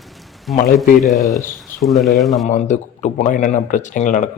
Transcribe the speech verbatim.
மழை பெய்கிற சூழ்நிலையில் நம்ம வந்து கூப்பிட்டு போனால் என்னென்ன பிரச்சனைகள் நடக்கும்